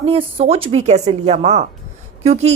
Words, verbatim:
आपने ये सोच भी कैसे लिया माँ, क्योंकि